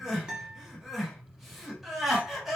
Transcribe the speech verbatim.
(no speech)